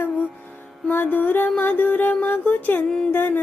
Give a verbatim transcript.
మధుర మధుర మగు చందన